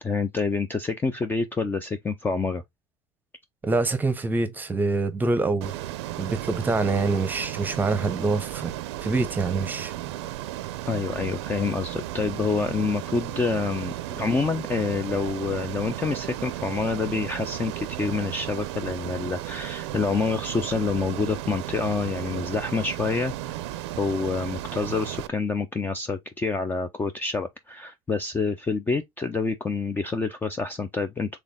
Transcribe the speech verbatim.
تمام. طيب انت ساكن في بيت ولا ساكن في عمارة؟ لا، ساكن في بيت في الدور الاول. البيت له بتاعنا يعني، مش مش معانا حد، اللي هو في في بيت يعني، مش. ايوه ايوه فاهم قصدك. طيب هو المفروض آم، عموما آه، لو لو انت مش ساكن في عمارة ده بيحسن كتير من الشبكة، لان ال- العمارة خصوصا لو موجودة في منطقة يعني مش زحمة شوية أو مكتظة بالسكان ده ممكن يأثر كتير على قوة الشبكة. بس في البيت ده بيكون بيخلي الفرص أحسن. طيب انتوا